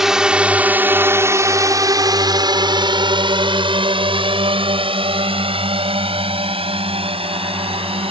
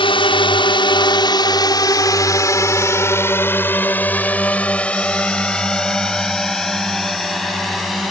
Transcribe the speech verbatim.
(no speech)